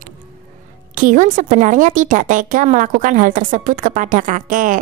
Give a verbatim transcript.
Gi Hun sebenarnya tidak tega melakukan hal tersebut kepada kakek.